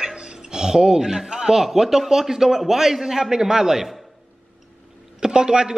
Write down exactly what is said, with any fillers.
Holy fuck. What the fuck is going on? Why is this happening in my life? What the fuck do I do?